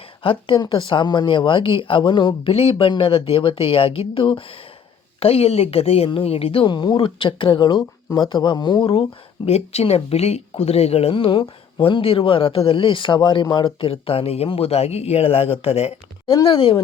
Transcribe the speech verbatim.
ಅತ್ಯಂತ ಸಾಮಾನ್ಯವಾಗಿ ಅವನು ಬಿಳಿ ಬಣ್ಣದ ದೇವತೆಯಾಗಿದ್ದು ಕೈಯಲ್ಲಿ ಗದೆಯನ್ನು ಹಿಡಿದು ಮೂರು ಚಕ್ರಗಳು ಅಥವಾ ಮೂರು ಹೆಚ್ಚಿನ ಬಿಳಿ ಕುದುರೆಗಳನ್ನು ಹೊಂದಿರುವ ರಥದಲ್ಲಿ ಸವಾರಿ ಮಾಡುತ್ತಿರುತ್ತಾನೆ ಎಂಬುದಾಗಿ ಹೇಳಲಾಗುತ್ತದೆ. ಚಂದ್ರದೇವನಿಗೆ